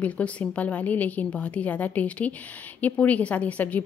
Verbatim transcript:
बिल्कुल सिंपल वाली लेकिन बहुत ही ज़्यादा टेस्टी। ये पूरी के साथ ये सब्जी